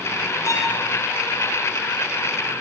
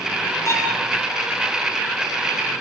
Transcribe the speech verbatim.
(no speech)